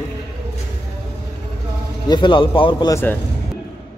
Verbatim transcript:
ये फिलहाल power plus है।